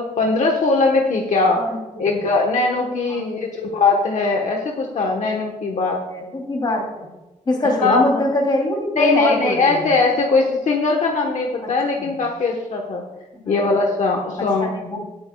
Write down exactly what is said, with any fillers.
पंद्रह सोलह में थी क्या? एक नैनो की ये जो बात है, ऐसे कुछ था, नैनो की बात है। की बात किसका, शुभा हाँ मुद्गल का कह रही हूँ? नहीं नहीं नहीं, ऐसे ऐसे कोई सिंगर का नाम नहीं पता है, लेकिन काफी अच्छा था ये वाला सॉन्ग।